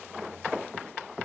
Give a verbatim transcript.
(no speech)